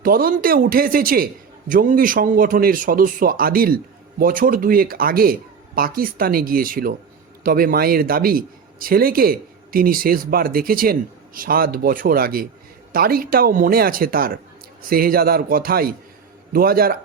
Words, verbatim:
তদন্তে উঠে এসেছে জঙ্গি সংগঠনের সদস্য আদিল বছর দুয়েক আগে পাকিস্তানে গিয়েছিল। তবে মায়ের দাবি ছেলেকে তিনি শেষবার দেখেছেন সাত বছর আগে। তারিখটাও মনে আছে তার। শেহজাদার কথায় দু হাজার